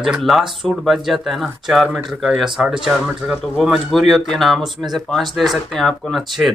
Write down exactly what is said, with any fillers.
जब last suit बच जाता है ना चार मीटर का या साढ़े चार मीटर का, तो वो मजबूरी होती है ना हम उसमें से पाँच दे सकते हैं आपको ना छः